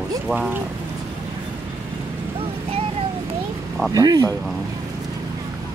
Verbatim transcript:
ស្វាអត់បានទៅហ៎